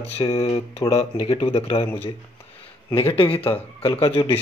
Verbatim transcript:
आज थोड़ा नेगेटिव दिख रहा है मुझे। नेगेटिव ही था, कल का जो